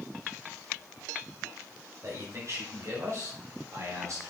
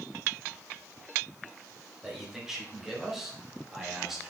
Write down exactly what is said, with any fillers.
that you think she can give us? I asked